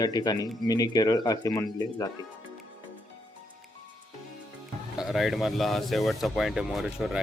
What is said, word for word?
या ठिकाणी मिनी केरळ असे म्हणले जाते. राईड मधला हा शेवटचा पॉइंट आहे मोरेश्वर राईड.